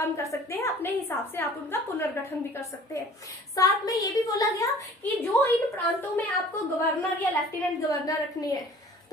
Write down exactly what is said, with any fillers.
काम कर सकते हैं, अपने हिसाब से आप उनका पुनर्गठन भी कर सकते हैं। साथ में ये भी बोला गया कि जो इन प्रांतों में आपको गवर्नर या लेफ्टिनेंट गवर्नर रखने हैं